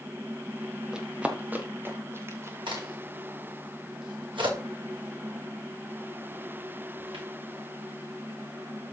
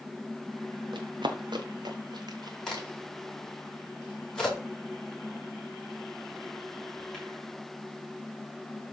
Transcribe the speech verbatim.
(no speech)